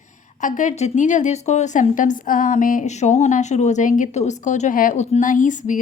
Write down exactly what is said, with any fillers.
अगर जितनी जल्दी उसको सिम्टम्स हमें शो होना शुरू हो जाएंगे तो उसको जो है उतना ही सीवियर